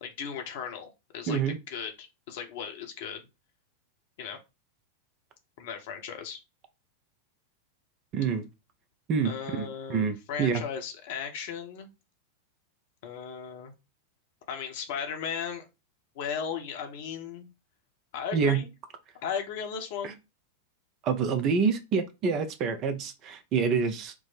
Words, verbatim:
like Doom Eternal is like mm-hmm. the good is like what is good, you know, from that franchise. Mm. Mm. Uh, mm. Franchise yeah. action. Uh, I mean Spider-Man. Well, I mean, I agree. Yeah. I agree on this one. Of of these, yeah, yeah, it's fair. It's yeah, it is.